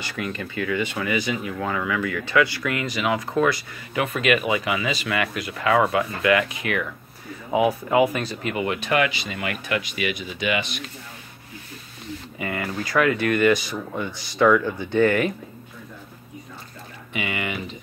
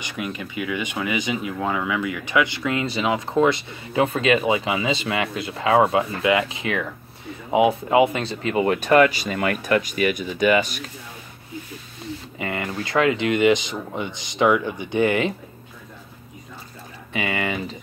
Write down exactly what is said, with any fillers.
screen computer. This one isn't. You want to remember your touch screens, and of course don't forget, like on this Mac, there's a power button back here. All, all things that people would touch. They might touch the edge of the desk, and we try to do this at the start of the day, and